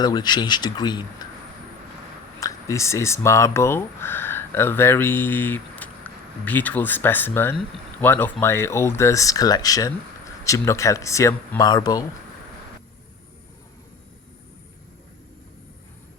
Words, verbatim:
I will change the green. This is marble, a very beautiful specimen, one of my oldest collection, gymnocalcium marble.